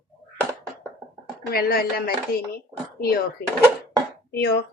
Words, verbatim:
വെള്ളം എല്ലാം വറ്റി ഇനി ഈ ഓഫ് ചെയ്യും ഈ ഓഫ്